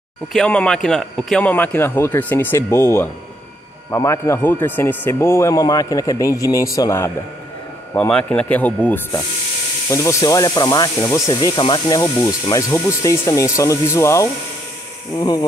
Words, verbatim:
O que é uma máquina, o que é uma máquina router C N C boa? Uma máquina router C N C boa é uma máquina que é bem dimensionada, uma máquina que é robusta. Quando você olha para a máquina, você vê que a máquina é robusta, mas robustez também só no visual não